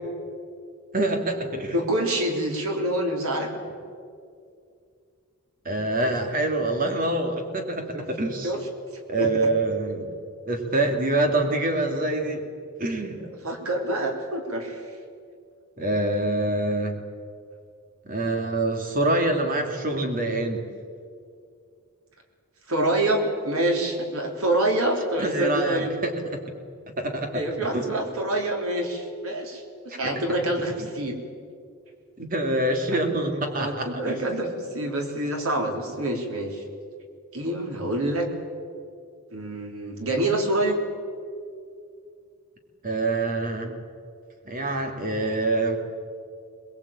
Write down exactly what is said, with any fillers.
ما يكونش الشغل هو اللي مزعلك. آه حلو والله ينور. شفت؟ آه الثاء دي بقى، طب تجيبها ازاي دي؟ فكر بقى فكر. آه آه سوريا اللي معايا في الشغل مضايقاني. ثريا ماشي. ثريا هي في واحدة اسمها ثريا. ماشي ماشي مش هعتبرها كلمة في السين. ماشي يلا. كلمة في السين بس دي صعبة. بس ماشي ماشي. جيم هقول لك جميلة ثريا. آه يعني آه